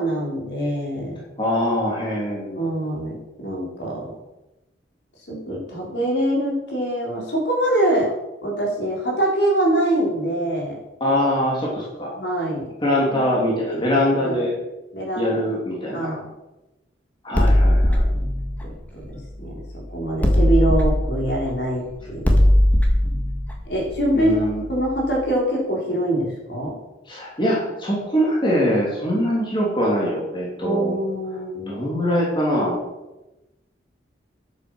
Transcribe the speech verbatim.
なんで。ああ、へえ。はい、なんか、すぐ食べれる系は、そこまで私、畑がないんで、ああ、そっかそっか。はい。プランターみたいな、ベランダでベランやるみたいな。はい。はいはいはい。ちょっとですね、そこまで手広くやれないっていう。え、俊平さん、その畑は結構広いんですか？いや、そこまで、そんなに広くはないよ。えっと、どのぐらいかな。